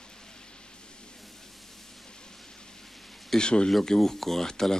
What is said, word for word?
Eso es lo que busco, hasta las